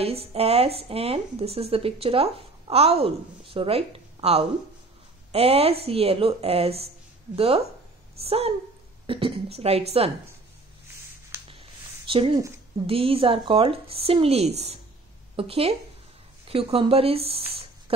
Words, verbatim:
is S, and this is the picture of owl. So write owl as yellow as the sun. Write sun. Children, these are called similes. Okay. Cucumber is